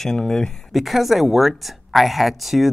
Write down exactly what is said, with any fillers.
Because I worked, I had to